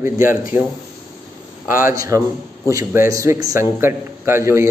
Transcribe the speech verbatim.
विद्यार्थियों, आज हम कुछ वैश्विक संकट का जो ये